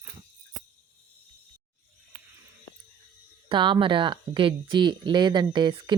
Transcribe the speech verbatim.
తామర, గెజ్జి లేదంటే స్కిన్